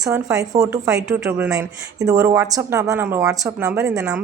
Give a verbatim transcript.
Seven five four two five two triple nine. இந்த ஒரு WhatsApp number நம்ம WhatsApp number. இந்த நம்பர்